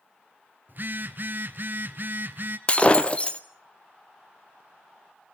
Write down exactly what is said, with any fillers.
(no speech)